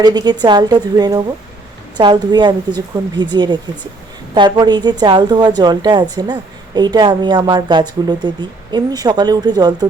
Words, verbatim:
এদিকে চালটা ধুয়ে নেব। চাল ধুয়ে আমি কিছুক্ষণ ভিজিয়ে রেখেছি। তারপর এই যে চাল ধোয়া জলটা আছে না, এইটা আমি আমার গাছগুলোতে দিই। এমনি সকালে উঠে জল তো